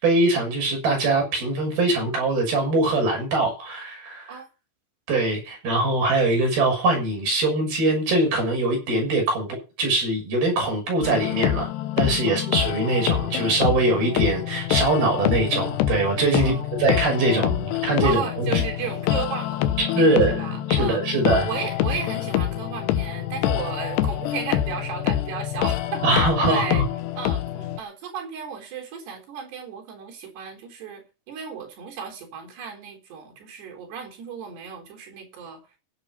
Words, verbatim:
非常就是大家评分非常高的叫穆赫兰道。哦。对，然后还有一个叫幻影凶间，这个可能有一点点恐怖，就是有点恐怖在里面了，但是也是属于那种就稍微有一点烧脑的那种。对，我最近一直在看这种看这种、哦、就是这种科幻恐怖片，是吧？是的，是的。我也我也很喜欢科幻片，但是我恐怖片看的比较少，胆子比较小。对，嗯呃，科幻片我是说起来，科幻片我可能喜欢，就是因为我从小喜欢看那种，就是我不知道你听说过没有，就是那个